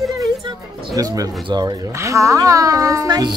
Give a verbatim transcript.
This Miss Rosario. Hi.